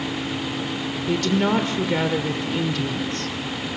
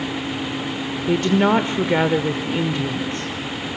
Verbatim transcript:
They did not foregather with the Indians.